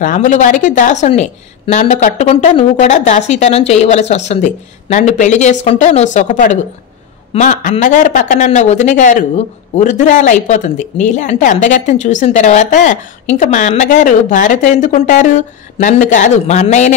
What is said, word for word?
రాములు వారికి దాసుణ్ణి. నన్ను కట్టుకుంటే నువ్వు కూడా దాసీతనం చేయవలసి వస్తుంది. నన్ను పెళ్లి చేసుకుంటే నువ్వు సుఖపడవు. మా అన్నగారు పక్కనున్న వదిన గారు వృద్ధురాలు అయిపోతుంది. నీలాంటి అందగత్తెను చూసిన తర్వాత ఇంకా మా అన్నగారు భార్యతో ఎందుకుంటారు? నన్ను కాదు, మా అన్నయ్యనే